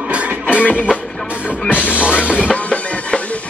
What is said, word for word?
(no speech)